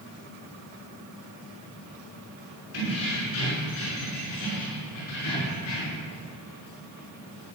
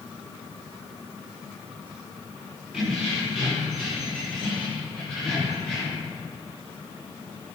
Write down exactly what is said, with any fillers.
(no speech)